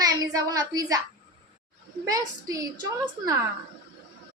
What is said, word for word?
আমি যাবো না, তুই যা। বেস্টি চলস না।